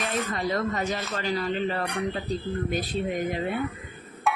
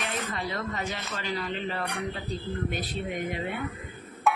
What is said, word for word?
ভালো ভাজার পরে নাহলে লবণটা তীক্ষ্ণ বেশি হয়ে যাবে।